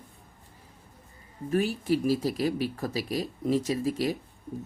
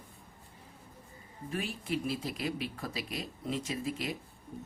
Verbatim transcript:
দুই কিডনি থেকে বৃক্ষ থেকে নিচের দিকে